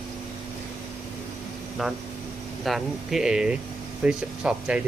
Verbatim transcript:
ร้านร้านพี่เอ๋ซื้อช็อปใจ